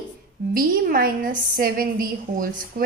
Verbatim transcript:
b minus seven the whole square